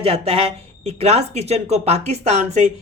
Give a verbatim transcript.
जाता है। इकराज किचन को पाकिस्तान से